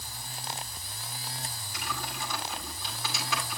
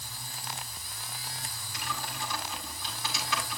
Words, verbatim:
(no speech)